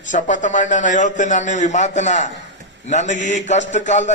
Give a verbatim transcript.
ಶಪಥ ಮಾಡಿ ನಾನು ಹೇಳ್ತೇನೆ, ನೀವು ಈ ಮಾತನ್ನ, ನನಗೆ ಈ ಕಷ್ಟ ಕಾಲದಾಗ